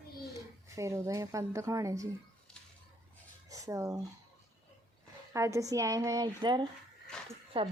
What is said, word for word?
ਫਿਰ ਉਦੋਂ ਹੀ ਆਪਾਂ ਦਿਖਾਉਣੇ ਸੀ। ਸੋ ਅੱਜ ਅਸੀਂ ਆਏ ਹੋਏ ਹਾਂ ਇੱਧਰ ਸਬ